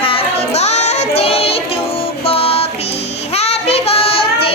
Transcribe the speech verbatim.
Happy birthday to Poppy. Happy birthday.